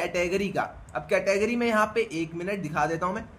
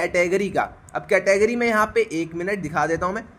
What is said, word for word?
Category का। अब category में यहाँ पे एक मिनट दिखा देता हूँ मैं।